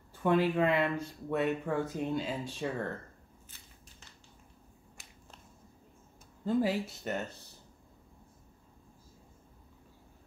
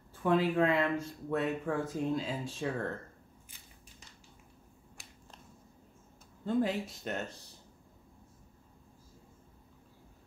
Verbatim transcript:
twenty grams whey protein and sugar. Who makes this?